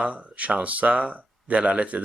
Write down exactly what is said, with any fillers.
şansa delalet eder.